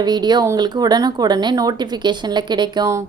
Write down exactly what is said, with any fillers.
Video உங்களுக்கு உடனுக்குடனே நோட்டிஃபிகேஷனில் கிடைக்கும்.